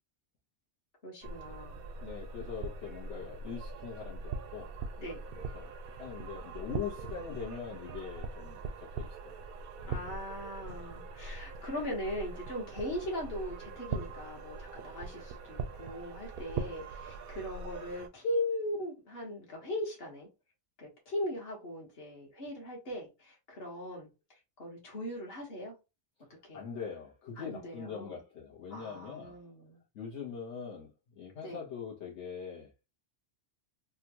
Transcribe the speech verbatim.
그러시구나. 네, 그래서 이렇게 뭔가 일시키는 사람도 있고. 네. 그래서 하는데 이제 오후 시간이 되면 이게 좀 적혀지더라고요. 아, 그러면은 이제 좀 개인 시간도 재택이니까 뭐 잠깐 나가실 수도 있고 할 때 그런 거를 팀 한 그러니까 회의 시간에 그러니까 팀하고 이제 회의를 할 때 그런 거를 조율을 하세요? 어떻게? 안 돼요. 그게 안 나쁜 점 돼요. 같아요. 왜냐하면 아, 요즘은 이 네. 회사도 되게